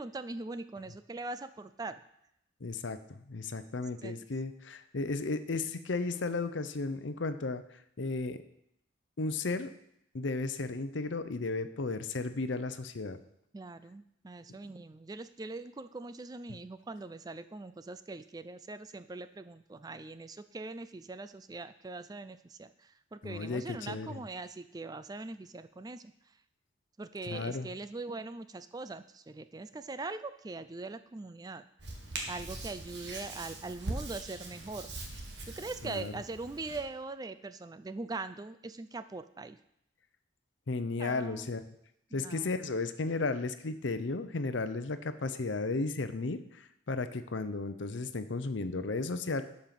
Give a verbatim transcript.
punto, amigo, bueno, ¿y con eso qué le vas a aportar? Exacto, exactamente. Es que, es, es- es que ahí está la educación en cuanto a eh, un ser debe ser íntegro y debe poder servir a la sociedad. Claro, a eso vinimos. Yo, les, yo le inculco mucho eso a mi hijo cuando me sale como cosas que él quiere hacer, siempre le pregunto, ay, ¿en eso qué beneficia a la sociedad? ¿Qué vas a beneficiar? Porque Oye, venimos en qué una chévere. comunidad, así que vas a beneficiar con eso. Porque es que Claro. él es muy bueno en muchas cosas. Entonces, yo le tienes que hacer algo que ayude a la comunidad, algo que ayude al, al mundo a ser mejor. ¿Tú crees que Claro. hacer un video de personas de jugando, eso en qué aporta ahí? Genial, o Ah, sea, es que es nada. eso, es generarles criterio, generarles la capacidad de discernir para que cuando entonces estén consumiendo redes sociales,